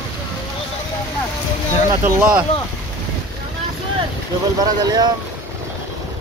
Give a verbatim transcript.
نعمة الله. شوف البرد اليوم